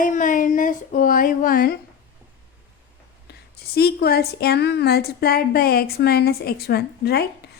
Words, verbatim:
y minus y one is equals m multiplied by x minus x one, right?